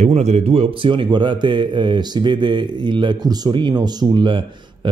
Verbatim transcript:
Una delle due opzioni, guardate, eh, si vede il cursorino sul